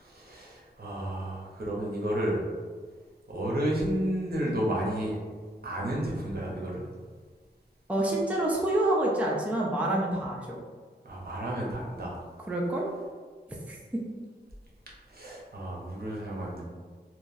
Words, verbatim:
아 그러면 이거를 어르신들도 많이 아는 제품인가요, 이거를? 어, 실제로 소유하고 있지 않지만 말하면 다 아죠. 아, 말하면 다 안다. 그럴걸? 아, 물을 사용하는